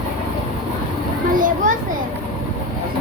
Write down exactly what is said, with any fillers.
লেবু আছে।